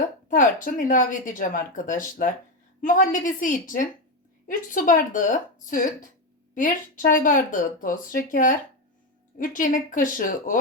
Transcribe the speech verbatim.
tarçın ilave edeceğim arkadaşlar. Muhallebisi için üç su bardağı süt, bir çay bardağı toz şeker, üç yemek kaşığı un,